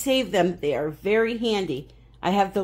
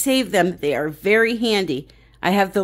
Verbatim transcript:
save them. They are very handy. I have the